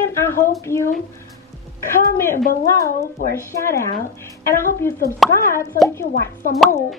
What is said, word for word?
And I hope you comment below for a shout out. And I hope you subscribe so you can watch some more